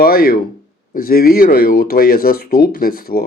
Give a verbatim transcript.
З вірою у Твоє заступництво.